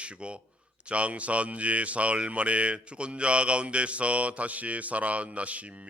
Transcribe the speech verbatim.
죽으시고 장사한 지 사흘 만에 죽은 자 가운데서 다시 살아나심이라.